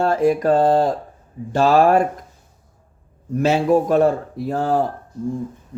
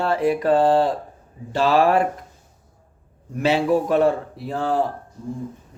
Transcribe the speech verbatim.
एक dark mango colour या